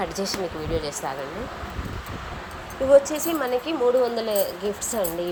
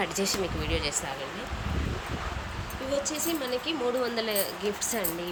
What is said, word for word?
Cut చేసి మీకు video చేస్తానండి. ఇవి వచ్చేసి మనకి మూడు వందల గిఫ్ట్స్ అండి.